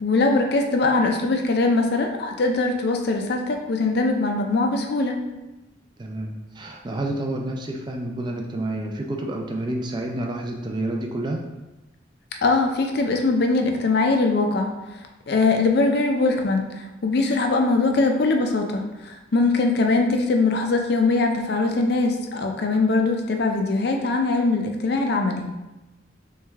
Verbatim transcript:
ولو ركزت بقى على أسلوب الكلام مثلا هتقدر توصل رسالتك وتندمج مع المجموعة بسهولة. تمام. لو عايز أطور نفسي في فهم البنى الاجتماعية، في كتب أو تمارين تساعدني ألاحظ التغييرات دي كلها؟ اه، في كتاب اسمه البنية الاجتماعية للواقع آه لبرجر ويلكمان، وبيشرح بقى الموضوع كده بكل بساطة. ممكن كمان تكتب ملاحظات يومية عن تفاعلات الناس، أو كمان برضو تتابع فيديوهات عن علم الاجتماع العملي.